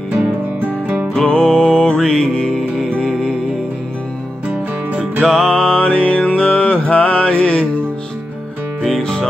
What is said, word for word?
Glory to God in the highest, peace